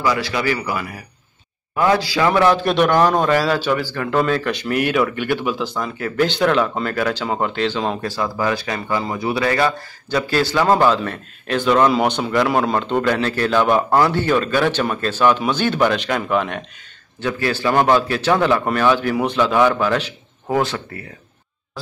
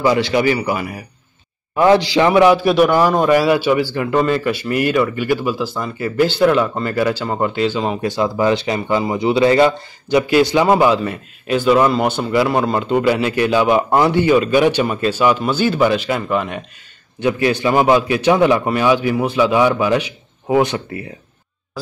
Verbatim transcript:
बारिश का भी इम्कान है। आज शाम रात के दौरान और आइंदा चौबीस घंटों में कश्मीर और गिलगित बल्तिस्तान के बेशतर इलाकों में गरज चमक और तेज हवाओं के साथ बारिश का इम्कान मौजूद रहेगा, जबकि इस्लामाबाद में इस दौरान मौसम गर्म और मरतूब रहने के अलावा आंधी और गरज चमक के साथ मजीद बारिश का इम्कान है, जबकि इस्लामाबाद के चंद इलाकों में आज भी मूसलाधार बारिश हो सकती है।